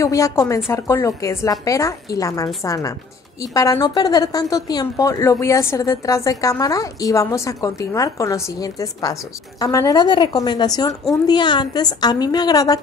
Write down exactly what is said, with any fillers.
Yo voy a comenzar con lo que es la pera y la manzana. Y para no perder tanto tiempo lo voy a hacer detrás de cámara y vamos a continuar con los siguientes pasos. A manera de recomendación, un día antes a mí me agrada